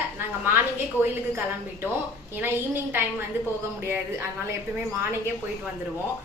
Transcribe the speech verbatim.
நாங்க மார்னிங்கே கோயிலுக்கு கிளம்பிட்டோம். ஏன்னா ஈவினிங் டைம் வந்து போக முடியாது, அதனால எப்பயுமே மார்னிங்கே போயிட்டு வந்துருவோம்.